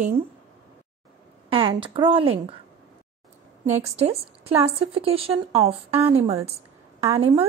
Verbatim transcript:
and crawling. Next is classification of animals. Animals